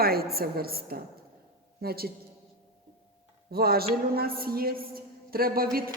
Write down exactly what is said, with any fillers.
Відкривається верстат. Значить, важіль у нас є. Треба відкрити.